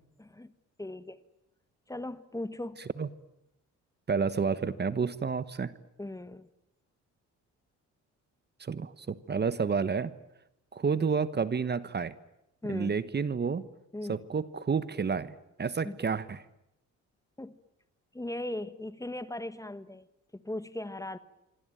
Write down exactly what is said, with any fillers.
ठीक है, चलो पूछो। चलो, पहला सवाल फिर मैं पूछता हूँ आपसे। हम्म। चलो, सो पहला सवाल है, खुद वह कभी ना खाए हम्म। लेकिन वो हम्म। सबको खूब खिलाए, ऐसा क्या है? यही, इसीलिए परेशान थे कि पूछ के हरा।